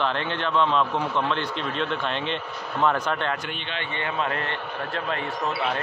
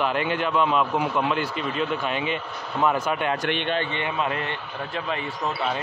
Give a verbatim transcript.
उतारेंगे जब हम आपको मुकम्मल इसकी वीडियो दिखाएंगे। हमारे साथ अटैच रहिएगा। ये हमारे रजब भाई इसको उतारे